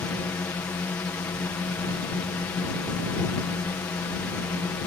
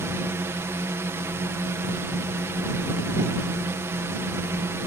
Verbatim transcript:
(no speech)